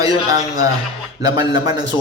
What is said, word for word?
Ngayon ang uh, laman-laman ng